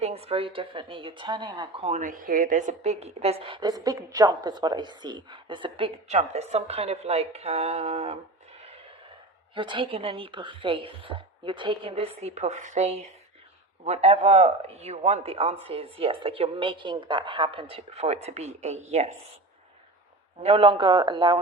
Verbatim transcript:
things very differently. You're turning a corner here. There's a big, there's there's a big jump is what I see. There's a big jump. There's some kind of like, um, you're taking a leap of faith. You're taking this leap of faith. Whenever you want the answer is yes. Like you're making that happen to, for it to be a yes. No longer allowing